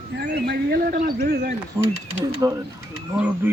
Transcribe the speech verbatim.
বড় দুই